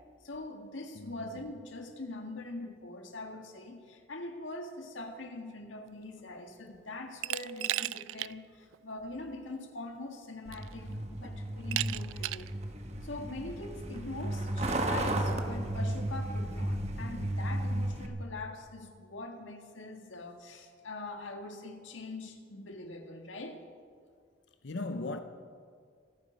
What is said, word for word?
So this wasn't just a number in reports, I would say, and it was the suffering in front of Lily's eyes. So that's where history became, uh, you know, becomes almost cinematic, but really beautiful. So many kings ignore such lives, but Ashoka couldn't, and that emotional collapse is what makes his, uh, uh, I would say, change believable, right? You know what?